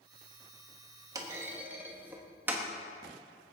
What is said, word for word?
(no speech)